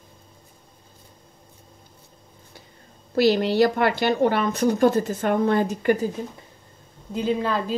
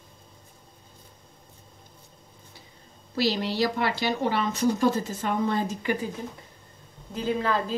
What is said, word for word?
Bu yemeği yaparken orantılı patates almaya dikkat edin. Dilimler